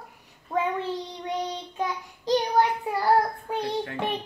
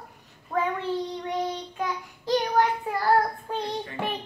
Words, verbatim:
When we wake up, it was so sweet.